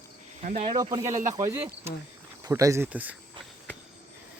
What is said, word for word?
direct open केलेलं दाखवायची फुटायचं इथंच